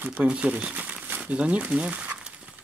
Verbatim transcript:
и по им сервису. И за них мне